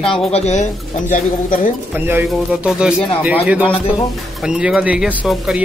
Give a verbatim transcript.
नागों का जो है पंजाबी कबूतर है, पंजाबी कबूतर तो देखिए दोस्तों, पंजे का देखिए शौक करिए।